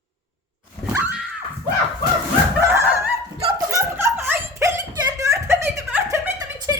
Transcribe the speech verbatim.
Kapı kapı kapı. Ay terlik geldi. Örtemedim örtemedim. İçeri